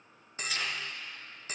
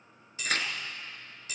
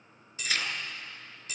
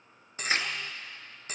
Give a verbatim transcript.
(no speech)